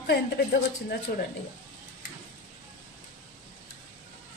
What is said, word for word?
ఎంత పెద్దగా వచ్చిందో చూడండి.